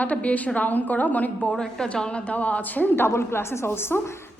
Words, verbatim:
এটা বেশ রাউন্ড করা, অনেক বড় একটা জানলা দেওয়া আছে, ডাবল গ্লাসেস অলসো।